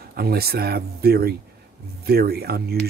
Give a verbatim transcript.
unless they are very, very unusual.